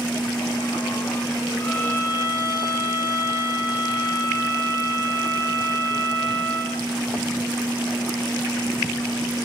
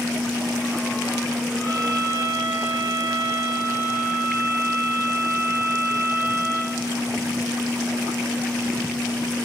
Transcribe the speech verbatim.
(no speech)